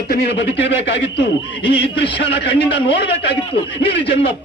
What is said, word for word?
ನೀನು ಬದುಕಿರಬೇಕಾಗಿತ್ತು. ಈ ದೃಶ್ಯನ ಕಣ್ಣಿಂದ ನೋಡ್ಬೇಕಾಗಿತ್ತು. ನೀನು ಜನ್ಮ